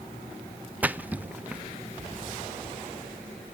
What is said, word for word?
(no speech)